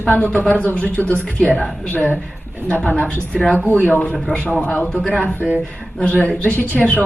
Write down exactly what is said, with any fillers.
Panu to bardzo w życiu doskwiera, że na Pana wszyscy reagują, że proszą o autografy, no, że, że się cieszą.